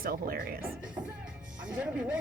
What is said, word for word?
So hilarious. I'm gonna be late.